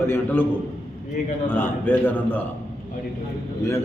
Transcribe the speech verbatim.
పది గంటలకు వివేకానంద